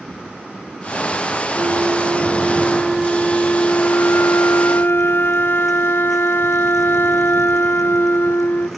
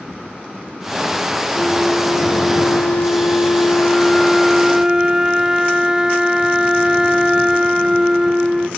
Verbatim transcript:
(no speech)